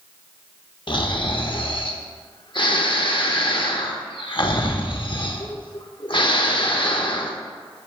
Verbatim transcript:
(no speech)